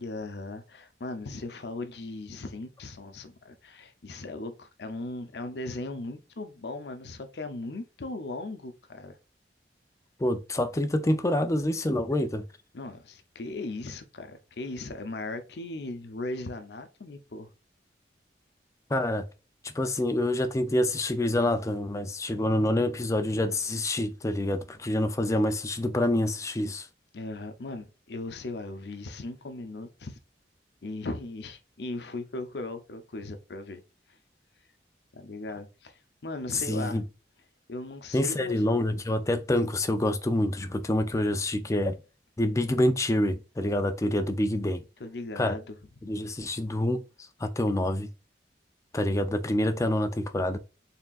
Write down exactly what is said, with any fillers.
Aham. Mano, você falou de Simpsons, mano. Isso é louco. É um, é um desenho muito bom, mano. Só que é muito longo, cara. Pô, só trinta temporadas, aí você não aguenta? Nossa, que isso, cara. Que isso. É maior que Grey's Anatomy, pô. Cara, tipo assim, eu já tentei assistir Grey's Anatomy, mas chegou no nono episódio e já desisti, tá ligado? Porque já não fazia mais sentido pra mim assistir isso. Aham. Mano, eu sei lá, eu vi cinco minutos e, e fui procurar outra coisa pra ver, tá ligado? Mano, sei lá. Sim, Eu não tem sei série você. longa que eu até tanco se eu gosto muito. Tipo, tem uma que eu já assisti que é The Big Bang Theory, tá ligado? A teoria do Big Bang. Tô Cara, ligado. eu já assisti do um até o nove, tá ligado? Da primeira até a nona temporada.